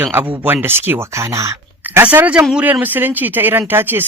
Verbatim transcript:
abubuwan da suke wakana. Ƙasar Jamhuriyar Musulunci ta Iran ta ce